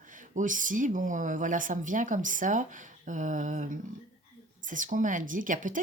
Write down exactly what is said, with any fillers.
Aussi, bon, heu, voilà, ça me vient comme ça, hem, c'est ce qu'on m'indique. Il y a peut-être